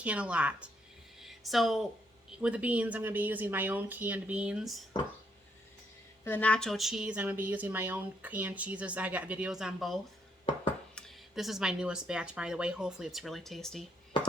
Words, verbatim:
can a lot. So with the beans, I'm going to be using my own canned beans. For the nacho cheese, I'm going to be using my own canned cheeses. I got videos on both. This is my newest batch, by the way. Hopefully it's really tasty.